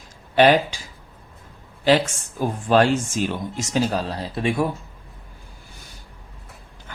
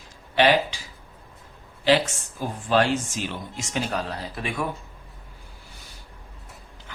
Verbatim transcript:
Eight x Y zero, इस पे निकालना है। तो देखो